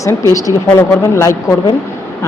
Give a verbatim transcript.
পেজটিকে ফলো করবেন, লাইক করবেন,